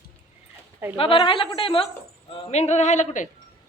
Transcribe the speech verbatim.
बाबा राहायला कुठे मग? मेंढर राहायला कुठे?